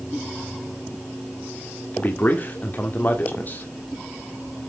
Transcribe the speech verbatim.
I'll be brief and come into my business.